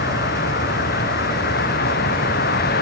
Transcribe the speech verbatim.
(no speech)